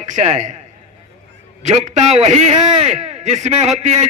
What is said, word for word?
है। झुकता वही है जिसमें होती है